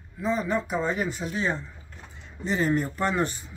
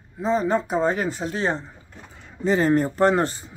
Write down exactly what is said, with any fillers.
No, no, caballero, el día. Miren, mi papá nos